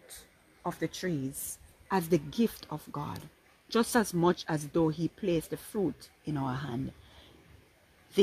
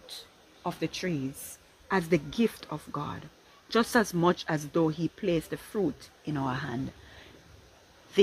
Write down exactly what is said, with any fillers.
of the trees as the gift of God, just as much as though he placed the fruit in our hand.